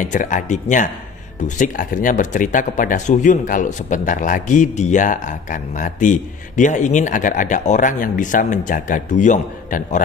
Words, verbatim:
manajer adiknya. Dusik akhirnya bercerita kepada Suhyun kalau sebentar lagi dia akan mati. Dia ingin agar ada orang yang bisa menjaga Duyong dan orang